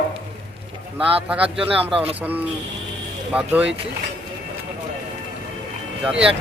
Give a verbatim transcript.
না থাকার জন্য আমরা অনশন বাধ্য হয়েছি।